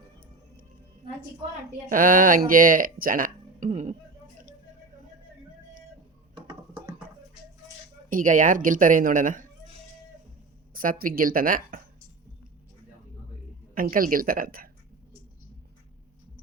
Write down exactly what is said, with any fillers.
ಹಾಂ ಹಂಗೆ ಜನ. ಹ್ಞೂ ಈಗ ಯಾರು ಗೆಲ್ತಾರೆ ನೋಡೋಣ. ಸಾತ್ವಿಕ್ ಗೆಲ್ತಾನ, ಅಂಕಲ್ ಗೆಲ್ತಾರಂತ.